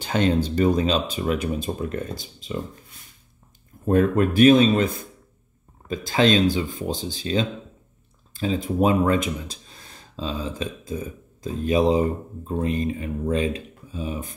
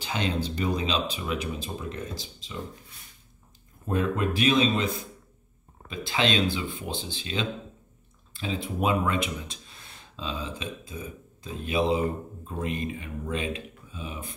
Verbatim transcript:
battalions building up to regiments or brigades. So we're, we're dealing with battalions of forces here, and it's one regiment uh, that the, the yellow, green, and red uh,